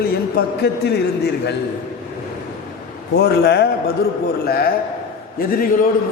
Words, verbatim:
என் பக்கத்தில் இருந்தீர்கள். போரில், பத்ர் போரில் எதிரிகளோடு